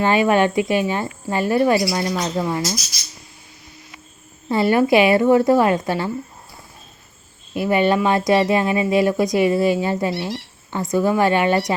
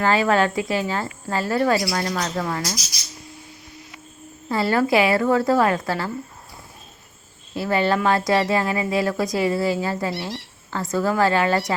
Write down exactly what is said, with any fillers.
നന്നായി വളർത്തിക്കഴിഞ്ഞാൽ നല്ലൊരു വരുമാന മാർഗ്ഗമാണ്. നല്ലോണം കെയർ കൊടുത്ത് വളർത്തണം. ഈ വെള്ളം മാറ്റാതെ അങ്ങനെ എന്തെങ്കിലുമൊക്കെ ചെയ്തു കഴിഞ്ഞാൽ തന്നെ അസുഖം വരാനുള്ള